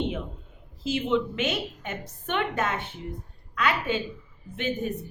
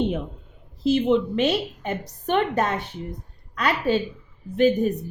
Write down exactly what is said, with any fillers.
He would make absurd dashes at it with his